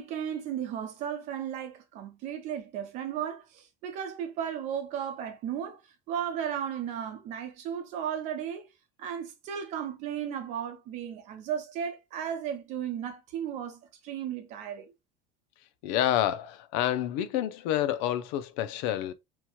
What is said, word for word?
Weekends in the hostel felt like a completely different world because people woke up at noon, walked around in uh, night suits all the day, and still complain about being exhausted as if doing nothing was extremely tiring. Yeah, and weekends were also special